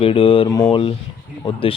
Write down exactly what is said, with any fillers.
ভিডিওর মূল উদ্দেশ্য